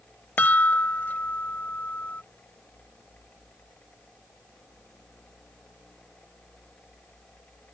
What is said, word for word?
(no speech)